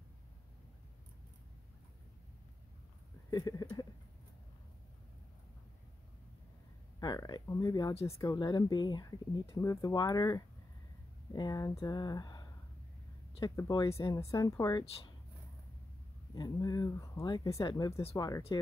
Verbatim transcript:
Alright, well maybe I'll just go let him be. I need to move the water and uh, check the boys in the sun porch and move, like I said, move this water too.